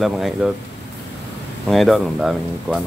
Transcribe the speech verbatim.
Mga idol, mga idol, ang daming kuwan.